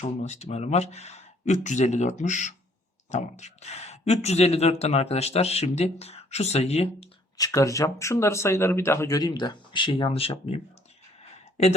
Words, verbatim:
olma ihtimalim var. üç yüz elli dört'müş. Tamamdır. üç yüz elli dört'ten arkadaşlar şimdi şu sayıyı çıkaracağım. Şunları sayıları bir daha göreyim de bir şey yanlış yapmayayım.